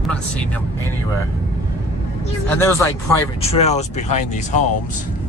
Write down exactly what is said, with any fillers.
I'm not seeing them anywhere. And there was like private trails behind these homes.